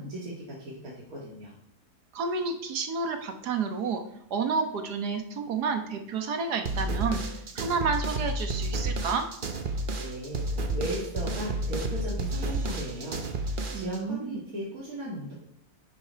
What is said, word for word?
문제제기가 계기가 됐거든요. 커뮤니티 신호를 바탕으로 언어 보존에 성공한 대표 사례가 있다면 하나만 소개해 줄 수 있을까? 네, 웨일서가 대표적인 성공 사례예요. 지역 커뮤니티의 꾸준한 운동,